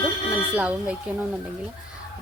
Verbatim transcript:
മനസ്സിലാവും വെക്കണമെന്നുണ്ടെങ്കിൽ.